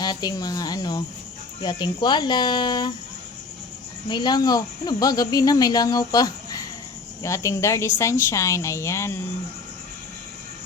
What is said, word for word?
ating mga ano, yung ating koala. May langaw. Ano ba? Gabi na, may langaw pa. Yung ating Dardy Sunshine. Ayan.